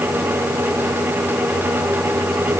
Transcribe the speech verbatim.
(no speech)